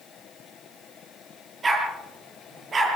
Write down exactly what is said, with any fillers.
(no speech)